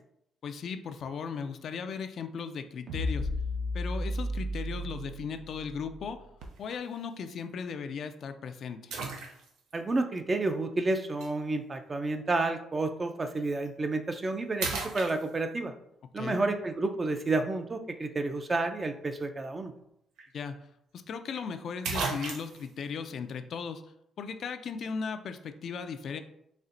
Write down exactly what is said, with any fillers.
Pues sí, por favor, me gustaría ver ejemplos de criterios, pero ¿esos criterios los define todo el grupo o hay alguno que siempre debería estar presente? Algunos criterios útiles son impacto ambiental, costo, facilidad de implementación y beneficio para la cooperativa. Ok, Lo mejor es que el grupo decida juntos qué criterios usar y el peso de cada uno. ya. Pues creo que lo mejor es decidir los criterios entre todos, porque cada quien tiene una perspectiva diferente.